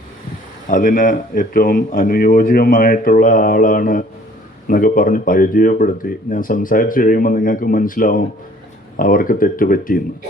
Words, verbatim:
അതിന് ഏറ്റവും അനുയോജ്യമായിട്ടുള്ള ആളാണ് എന്നൊക്കെ പറഞ്ഞ് പരിചയപ്പെടുത്തി. ഞാൻ സംസാരിച്ച് കഴിയുമ്പോൾ നിങ്ങൾക്ക് മനസ്സിലാവും അവർക്ക് തെറ്റുപറ്റിയെന്ന്.